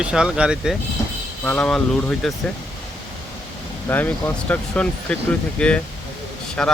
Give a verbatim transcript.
বিশাল গাড়িতে মালামাল লোড হইতেছে। দাইমি কনস্ট্রাকশন ফ্যাক্টরি থেকে সারা